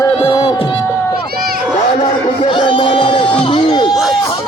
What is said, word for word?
Beyler bu gece